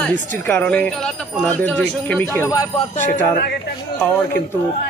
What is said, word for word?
বৃষ্টির কারণে ওনাদের যে কেমিক্যাল সেটার পাওয়ার কিন্তু